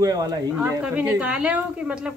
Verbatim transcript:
वाला ही आपका भी निकाले हो कि मतलब